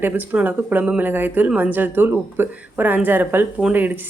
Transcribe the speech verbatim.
table spoon அளவுக்கு குழம்பு மிளகாய் தூள், மஞ்சள் தூள், உப்பு, ஒரு அஞ்சாறு பல் பூண்டை இடித்து